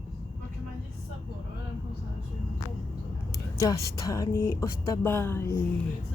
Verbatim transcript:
Vad kan man gissa på då? Är den på så här tjugohundratolv? Just honey och stabile.